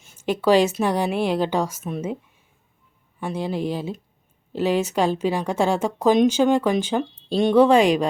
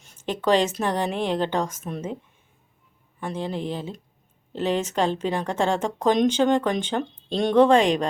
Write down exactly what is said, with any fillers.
ఎక్కువ వేసినా కానీ ఎగట వస్తుంది, అందుకని వేయాలి. ఇలా వేసి కలిపినాక తర్వాత కొంచెమే కొంచెం ఇంగువ వేయాలి.